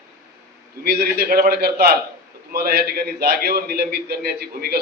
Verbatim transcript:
तुम्ही जर इथे गडबड करताल तर तुम्हाला या ठिकाणी जागेवर निलंबित करण्याची भूमिका